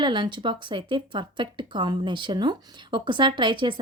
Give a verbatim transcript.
Lunch box అయితే perfect combination. ఒక్కసారి try చేసి